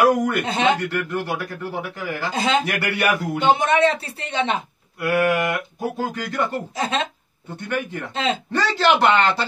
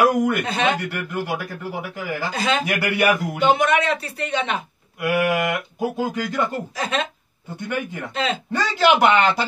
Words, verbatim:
Uri, I did the do the do the near the Yadu. Tomorrow at Stigana. Uh, Coco Giraco. To Tinagira. Negia Bat.